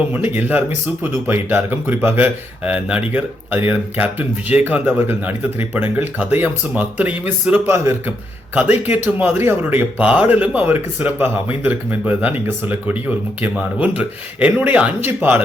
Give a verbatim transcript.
எல்லாருமே super duper ஹிட்டா இருக்கும். குறிப்பாக நடிகர் அதே நேரம் கேப்டன் விஜயகாந்த் அவர்கள் நடித்த திரைப்படங்கள் கதையம்சம் அத்தனையுமே சிறப்பாக இருக்கும். கதைக்கேற்ற மாதிரி அவருடைய பாடலும் அவருக்கு சிறப்பாக அமைந்திருக்கும் என்பதுதான் இங்க சொல்லக்கூடிய ஒரு முக்கியமான ஒன்று. என்னுடைய அஞ்சு பாடல்